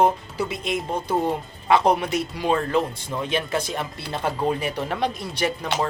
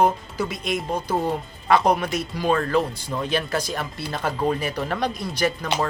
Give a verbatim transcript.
to be able to accommodate more loans, no? Yan kasi ang pinaka-goal nito, na mag-inject na more